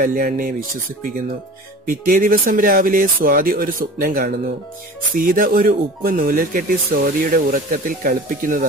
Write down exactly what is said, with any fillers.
കല്യാണിനെ വിശ്വസിപ്പിക്കുന്നു. പിറ്റേ ദിവസം രാവിലെ സ്വാതി ഒരു സ്വപ്നം കാണുന്നു. സീത ഒരു ഉപ്പ് നൂലിൽ കെട്ടി സ്വാതിയുടെ ഉറക്കത്തിൽ കളിപ്പിക്കുന്നത്